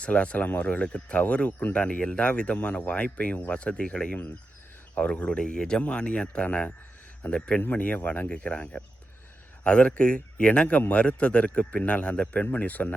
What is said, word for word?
சலாசலாம் அவர்களுக்கு தவறுக்குண்டான எல்லா விதமான வாய்ப்பையும் வசதிகளையும் அவர்களுடைய எஜமானியத்தான அந்த பெண்மணியை வழங்குகிறாங்க. அதற்கு இணங்க மறுத்ததற்கு பின்னால் அந்த பெண்மணி சொன்னார்,